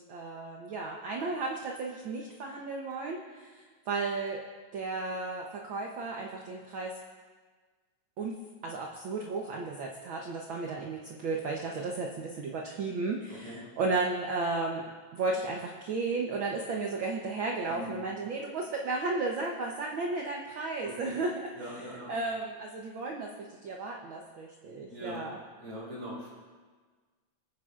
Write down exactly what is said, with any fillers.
Ähm, ja, einmal habe ich tatsächlich nicht verhandeln wollen, weil der Verkäufer einfach den Preis unf also absurd hoch angesetzt hat und das war mir dann irgendwie zu blöd, weil ich dachte, das ist jetzt 'n bisschen übertrieben. Und dann, ähm, wollte ich einfach gehen und dann ist er mir sogar hinterhergelaufen und meinte: „Ne, du musst mit mir handeln, sag was, sag nenn mir deinen Preis.“ Ähm, also, die wollen das richtig, die erwarten das richtig, ja. Ja, ja, genau.